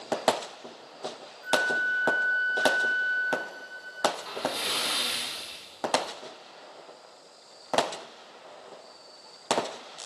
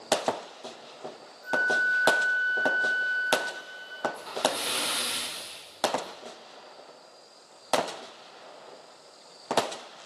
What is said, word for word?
(no speech)